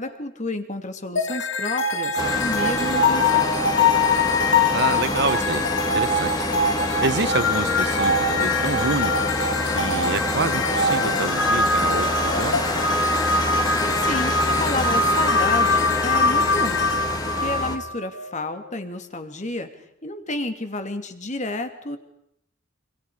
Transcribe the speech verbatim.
Cada cultura encontra soluções próprias primeiro no passado. Ah, legal isso aí, interessante. Existe alguma expressão em português tão única que é quase impossível traduzir para outro idioma? Sim, a palavra saudade é muito única, porque ela mistura falta e nostalgia e não tem equivalente direto